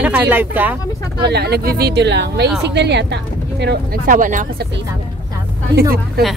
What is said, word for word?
Naka-live ka? Wala, nagvi-video lang. May signal yata. Pero nagsawa na ako sa Facebook.